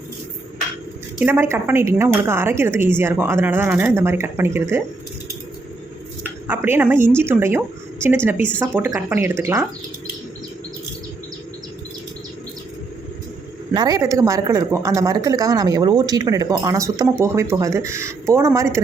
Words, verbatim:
இந்த மாதிரி கட் பண்ணிட்டிங்கன்னா உங்களுக்கு அரைக்கிறதுக்கு ஈஸியாக இருக்கும். அதனால தான் நான் இந்த மாதிரி கட் பண்ணிக்கிறது. அப்படியே நம்ம இஞ்சி துண்டையும் சின்ன சின்ன பீசஸாக போட்டு கட் பண்ணி எடுத்துக்கலாம். நிறைய பேத்துக்கு மறுக்கள் இருக்கும். அந்த மறுக்களுக்காக நம்ம எவ்வளவோ ட்ரீட்மெண்ட் எடுப்போம். ஆனால் சுத்தமாக போகவே போகாது. போன மாதிரி